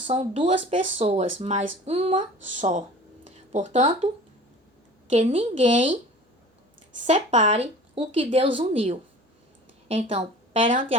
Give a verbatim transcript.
são duas pessoas, mas uma só. Portanto, que ninguém separe o que Deus uniu. Então, perante